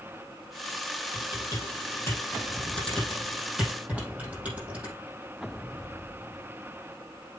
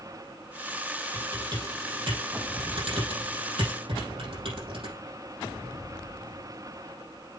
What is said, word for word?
(no speech)